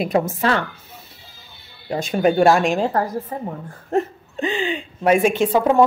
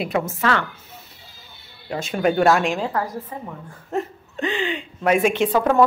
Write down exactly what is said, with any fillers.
tem que almoçar. Eu acho que não vai durar nem a metade da semana. Mas aqui é só pra mostrar